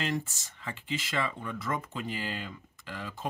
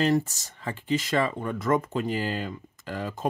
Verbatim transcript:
Hakikisha una drop kwenye uh,